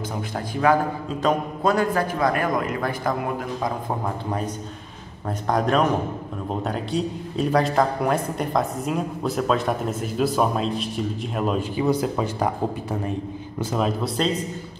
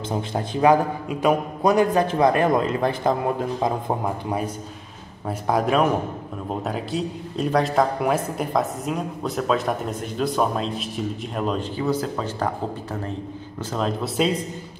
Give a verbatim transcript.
opção está ativada. Então, quando eu desativar ela, ó, ele vai estar mudando para um formato mais, mais padrão. Ó. Quando eu voltar aqui, ele vai estar com essa interfacezinha. Você pode estar tendo essas duas formas aí de estilo de relógio que você pode estar optando aí no celular de vocês.